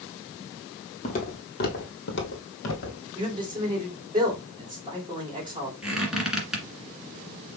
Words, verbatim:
You have disseminated filth and stifling exhale.